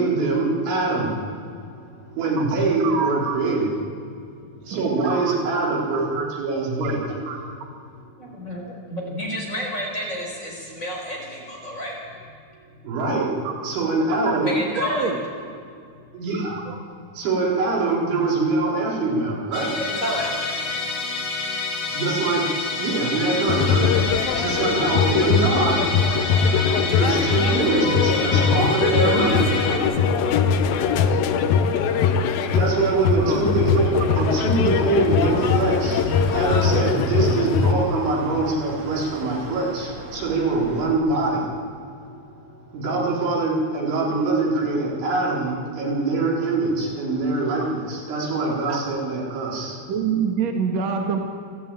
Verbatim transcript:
them Adam when they were created. So why is Adam referred to as light? You just read right there that it's, it's male and female, though, right? Right. So in Adam, yeah. So in Adam, there was male and female, right? Just like, yeah, we had God. Just like how in God, that's why when the two became one flesh, Adam said, "This is the bone of my bones and the flesh of my flesh." So they were one body. God the Father and God the Mother created Adam in their image, in their likeness. That's why God said, "Let us." Didn't God the